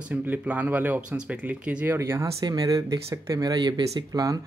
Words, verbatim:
simply plan वाले options पे click कीजिए और यहाँ से मेरे देख सकते हैं मेरा ये बेसिक प्लान